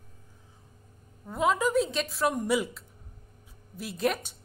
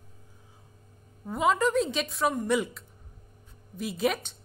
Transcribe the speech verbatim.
What do we get from milk? We get